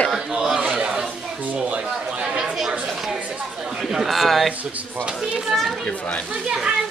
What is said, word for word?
Cool. Hi. You're fine.